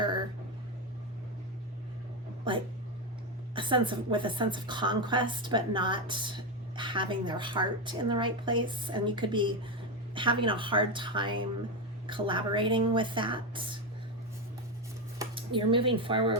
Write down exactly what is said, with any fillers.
like a sense of, with a sense of conquest, but not having their heart in the right place. And you could be having a hard time collaborating with that. You're moving forward